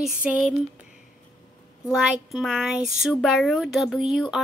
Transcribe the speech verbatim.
Same like my Subaru W R